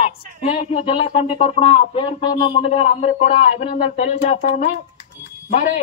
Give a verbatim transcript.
జిల్లా కమిటీ తరఫున పేరు పేరున ముందుగా అందరికి కూడా అభినందనలు తెలియజేస్తా ఉన్నాం. మరి